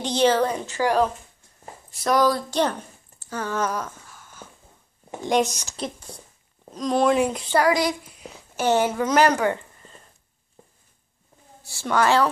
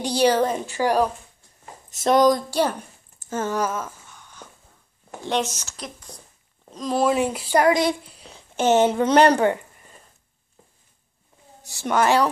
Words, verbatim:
video intro. So yeah, uh, let's get morning started, and remember, smile.